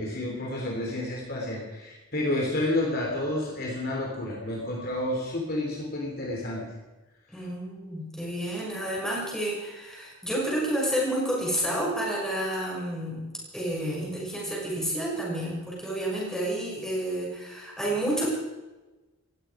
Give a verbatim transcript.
He sido profesor de ciencia espacial, pero esto de los datos es una locura. Lo he encontrado súper y súper interesante. Mm, qué bien. Además que yo creo que va a ser muy cotizado para la mm, eh, inteligencia artificial también, porque obviamente ahí eh, hay muchos